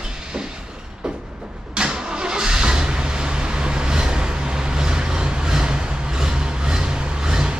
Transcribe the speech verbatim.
(no speech)